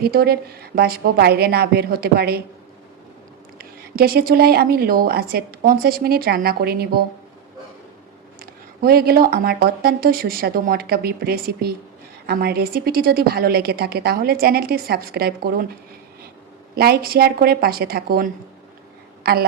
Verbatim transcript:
ভিতরের বাষ্প বাইরে না বের হতে পারে। গ্যাসের চুলায় আমি লো আছে পঞ্চাশ মিনিট রান্না করে নিব। হয়ে গেল আমার অত্যন্ত সুস্বাদু মটকা বিফ রেসিপি। আমার রেসিপিটি যদি ভালো লেগে থাকে তাহলে চ্যানেলটি সাবস্ক্রাইব করুন, লাইক শেয়ার করে পাশে থাকুন। আল্লাহ